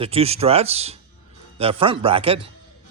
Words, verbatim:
the two struts, the front bracket,